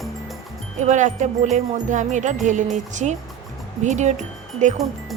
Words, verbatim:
এবার একটা বোলের মধ্যে আমি এটা ঢেলে নিচ্ছি। ভিডিও দেখুন